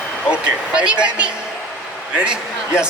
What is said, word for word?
Okay, ready? Yes.